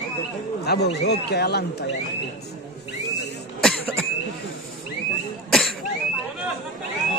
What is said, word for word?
Abang oke alanta ya.